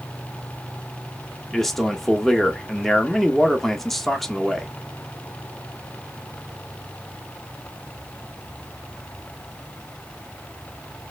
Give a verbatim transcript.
It is still in full vigor, and there are many water plants and stalks in the way.